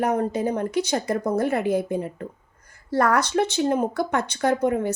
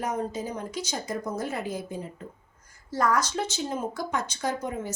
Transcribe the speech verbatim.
ఇలా ఉంటేనే మనకి చక్కెర పొంగల్ రెడీ అయిపోయినట్టు. లాస్ట్లో చిన్న ముక్క పచ్చికర్పూరం వేసి